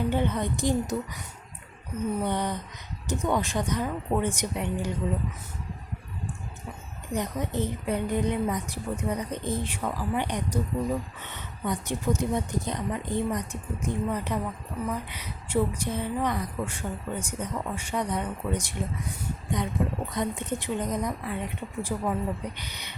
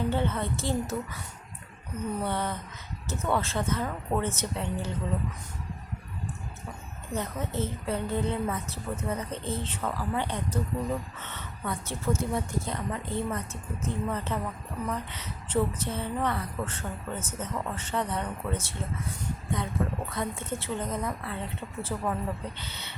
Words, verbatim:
প্যান্ডেল হয়, কিন্তু কিন্তু অসাধারণ করেছে প্যান্ডেলগুলো। দেখো এই প্যান্ডেলের মাতৃ প্রতিমা, দেখো এই সব আমার এতগুলো মাতৃ প্রতিমা থেকে আমার এই মাতৃ প্রতিমাটা আমাকে আমার চোখ যেন আকর্ষণ করেছে। দেখো অসাধারণ করেছিল। তারপর ওখান থেকে চলে গেলাম আর একটা পুজো মণ্ডপে।